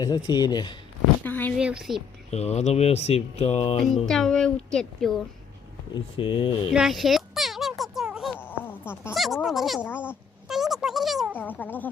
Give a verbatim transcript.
สักทีเนี่ยต้องให้เวลสิบอ๋อต้องเวลสิบก่อนอันนี้จะเวลเจ็ดอยู่โอเคราเชสเวลเจ็ดอยู่จัดไปโอ้โหวันละสี่ร้อยเลยตอนนี้เด็กกดเล่นให้อยู่โอ้ยกดมาเล่นให้